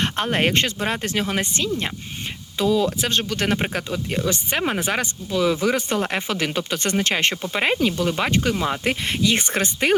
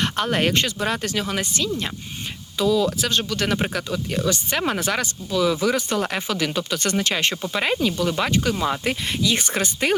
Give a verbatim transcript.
Але якщо збирати з нього насіння, то це вже буде, наприклад, от ось це в мене зараз виростила еф один. Тобто це означає, що попередні були батько і мати, їх схрестили,